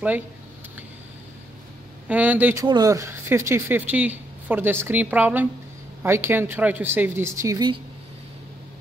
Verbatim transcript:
play. And they told her fifty fifty for the screen problem. I can try to save this T V.